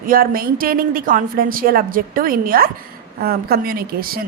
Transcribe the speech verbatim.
You are maintaining the confidential objective in your um, communication.